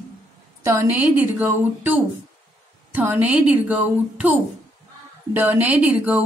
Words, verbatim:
तने दीर्घ उ टू, थने दीर्घ उ ठू, डने दीर्घ